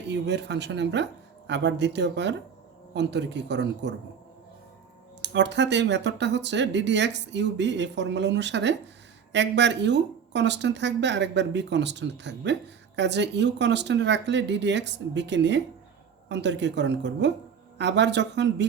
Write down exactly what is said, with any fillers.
You এর function আমরা আবার দ্বিতীয়বার অন্তরীকরণ করব। অর্থাৎ এই মেথডটা হচ্ছে ডিডিএক্স ইউবি এই ফর্মুলা অনুসারে একবার ইউ কনস্ট্যান্ট থাকবে আর একবার বি কনস্ট্যান্ট থাকবে। কাজে ইউ কনস্ট্যান্ট রাখলে ডিডিএক্স বিকে নিয়ে অন্তরীকরণ করব। আবার যখন বি